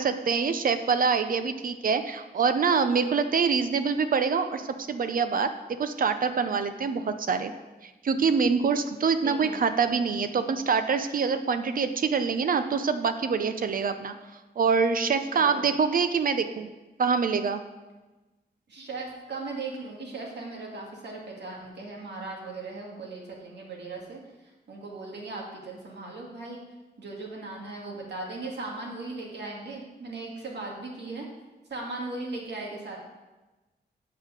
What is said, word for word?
सकते हैं, ये शेफ वाला आइडिया भी ठीक है और ना मेरे को लगता है रीजनेबल भी पड़ेगा। और सबसे बढ़िया बात देखो, स्टार्टर बनवा लेते हैं बहुत सारे, क्योंकि मेन कोर्स तो इतना कोई खाता भी नहीं है, तो अपन स्टार्टर्स की अगर क्वांटिटी अच्छी कर लेंगे ना तो सब बाकी बढ़िया चलेगा अपना। और शेफ का आप देखोगे कि मैं देखूं, कहाँ मिलेगा? शेफ का मैं देख लूंगी, शेफ है मेरा काफी सारे पहचान के हैं, महाराज वगैरह है, उनको ले चलेंगे बढ़िया से, उनको बोल देंगे आप किचन संभालो भाई, जो जो बनाना है वो बता देंगे, सामान वही लेके आएंगे। मैंने एक से बात भी की है, सामान वही लेके आएंगे साथ।